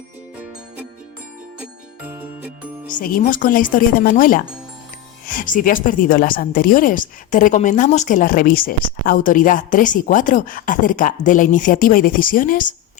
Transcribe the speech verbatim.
¿Seguimos con la historia de Manuela? Si te has perdido las anteriores, te recomendamos que las revises. Autoridad tres y cuatro acerca de la iniciativa y decisiones